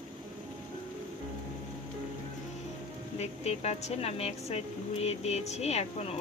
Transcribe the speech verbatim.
দেখতেই পাচ্ছেন আমি এক সাইড ঘুরিয়ে দিয়েছি, এখন